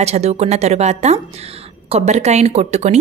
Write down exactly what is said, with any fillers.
చదువుకున్న తరువాత కొబ్బరికాయను కొట్టుకొని